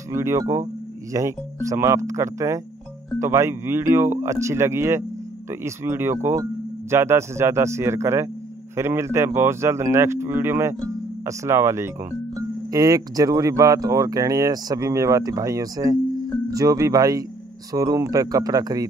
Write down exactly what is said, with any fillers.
Video को यहीं समाप्त करते हैं। तो भाई वीडियो अच्छी लगी है तो इस वीडियो को ज़्यादा से ज़्यादा शेयर करें। फिर मिलते हैं बहुत जल्द नेक्स्ट वीडियो में। अस्सलाम वालेकुम। एक ज़रूरी बात और कहनी है सभी मेवाती भाइयों से, जो भी भाई शोरूम पे कपड़ा खरीद